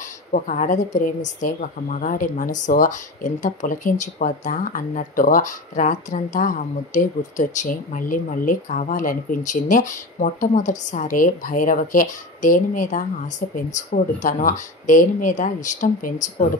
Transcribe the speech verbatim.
ఒక ఆడది ప్రేమిస్తే ఒక మగాడి మనసు ఎంత పులకించిపోద్దా అన్నట్టు రాత్రంతా ఆ ముద్దే గుర్తొచ్చి మళ్ళీ మళ్ళీ కావాలనిపించింది. మొట్టమొదటిసారి భైరవకే. దేని మీద ఆశ పెంచుకోడు, తను దేని మీద ఇష్టం పెంచుకోడు.